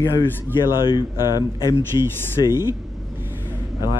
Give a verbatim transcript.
Leo's yellow um, M G C, and I